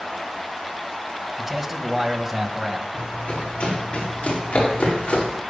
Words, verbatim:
He tested the wireless apparatus.